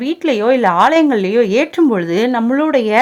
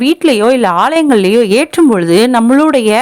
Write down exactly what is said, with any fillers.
வீட்லயோ இல்ல ஆலயங்கள்லயோ ஏற்றும் பொழுது நம்மளுடைய